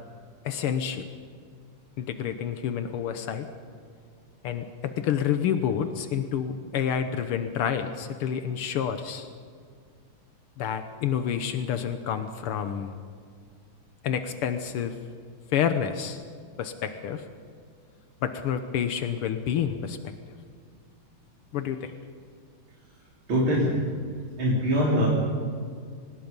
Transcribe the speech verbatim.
essential, integrating human oversight and ethical review boards into A I-driven trials. It really ensures that innovation doesn't come from an expensive fairness perspective, but from a patient well-being perspective. What do you think? Totally. And beyond the